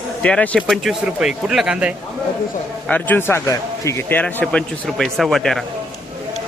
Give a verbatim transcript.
तेराशे पंचवीस रुपये. कुठला कांदा आहे? अर्जुन सागर. ठीक आहे, तेराशे पंचवीस रुपये, सव्वा तेरा.